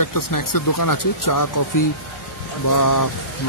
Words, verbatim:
একটা স্ন্যাক্সের দোকান আছে, চা কফি বা